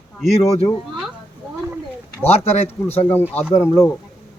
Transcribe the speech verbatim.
ఈరోజు భారత రైతు కూలీ సంఘం ఆధ్వర్యంలో